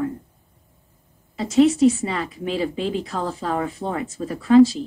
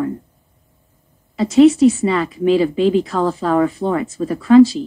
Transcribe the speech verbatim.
A tasty snack made of baby cauliflower florets with a crunchy,